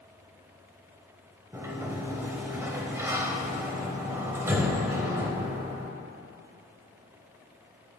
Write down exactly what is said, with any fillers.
(no speech)